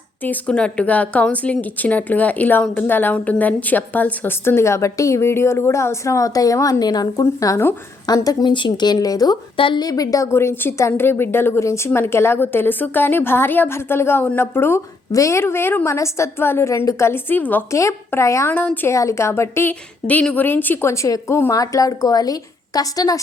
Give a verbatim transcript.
తీసుకున్నట్టుగా, counselling ఇచ్చినట్లుగా ఇలా ఉంటుంది అలా ఉంటుంది అని చెప్పాల్సి వస్తుంది. కాబట్టి ఈ వీడియోలు కూడా అవసరం అవుతాయేమో అని నేను అనుకుంటున్నాను. అంతకుమించి ఇంకేం లేదు. తల్లి బిడ్డ గురించి, తండ్రి బిడ్డల గురించి మనకు ఎలాగో తెలుసు. కానీ భార్యాభర్తలుగా ఉన్నప్పుడు వేరు వేరు మనస్తత్వాలు రెండు కలిసి ఒకే ప్రయాణం చేయాలి. కాబట్టి దీని గురించి కొంచెం ఎక్కువ మాట్లాడుకోవాలి. కష్ట